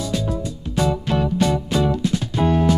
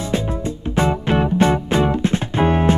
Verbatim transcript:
(no speech)